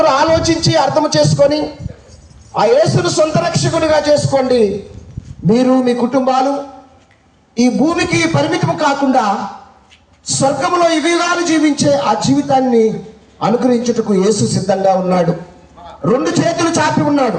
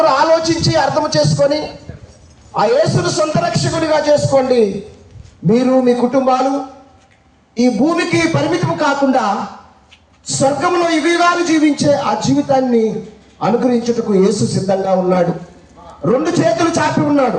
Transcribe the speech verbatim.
ఆలోచించి అర్థం చేసుకొని ఆ యేసును సొంత రక్షకునిగా చేసుకోండి. మీరు మీ కుటుంబాలు ఈ భూమికి పరిమితం కాకుండా స్వర్గంలో యుగాలు జీవించే ఆ జీవితాన్ని అనుగ్రహించుటకు యేసు సిద్ధంగా ఉన్నాడు. రెండు చేతులు చాపి ఉన్నాడు.